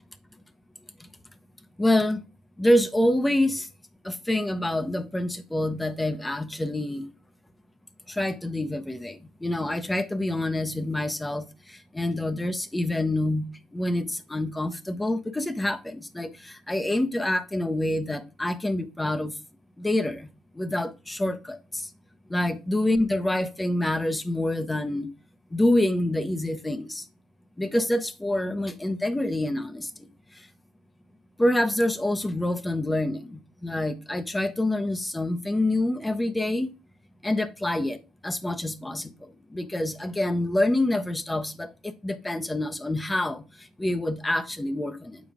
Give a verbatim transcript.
Well, there's always a thing about the principle that I've actually tried to leave everything. You know, I try to be honest with myself and others, even when it's uncomfortable, because it happens. Like, I aim to act in a way that I can be proud of later without shortcuts. Like, doing the right thing matters more than doing the easy things, because that's for my integrity and honesty. Perhaps there's also growth and learning. Like, I try to learn something new every day and apply it as much as possible. Because again, learning never stops, but it depends on us on how we would actually work on it.